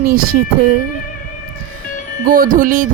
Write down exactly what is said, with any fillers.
নিশীথে গোধূলি